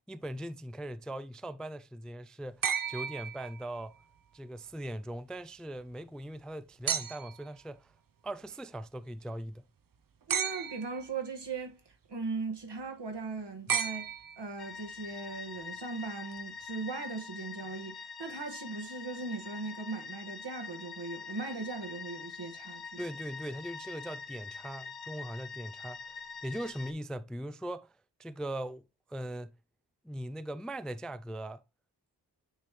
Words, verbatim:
一本正经开始交易，上班的时间是九点半到这个四点钟，但是美股因为它的体量很大嘛，所以它是二十四小时都可以交易的。那比方说这些，嗯，其他国家的人在呃这些人上班之外的时间交易，那它岂不是就是你说的那个买卖的价格就会有，卖的价格就会有一些差距？对对对，它就是这个叫点差，中文好像叫点差，也就是什么意思啊？比如说这个，呃，你那个卖的价格